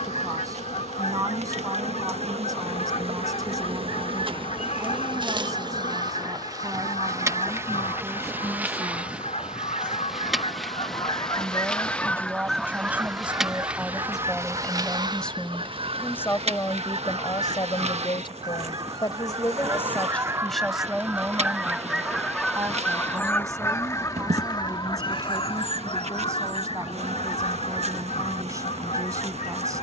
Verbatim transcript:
to cross. Nani squatted rocking his arms amongst his lower vision. Everyone else's eyes had neither light, nor thirst, nor seeing. And there he drew out the tension of the spirit out of his body, and then he swooned. Himself alone beat them all seven the day tofore. But his living is such, he shall slay no man lightly. Also, when they say the castle of Rubens be taken, the good souls that were in prison will be in harmless in Jesu press.